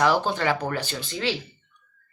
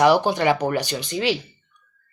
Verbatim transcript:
contra la población civil.